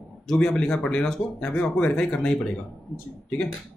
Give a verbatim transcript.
जो भी यहाँ पे लिखा है पढ़ लेना उसको, यहाँ पे आपको वेरीफाई करना ही पड़ेगा। ठीक है।